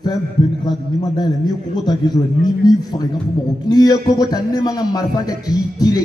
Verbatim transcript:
Fem ben ka ni ma dale ni ko ta ki so ni mi fa ga fu mo ni ko ko ta ne ma nga marfa ka ki tire